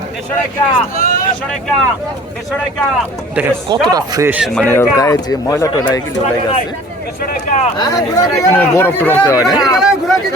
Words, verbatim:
দেখেন কতটা ফ্রেশ, মানে ওর গায়ে যে ময়লা টয়লা এগুলো লেগে আছে, কোনো বরফ টরফ দেওয়া হয় না।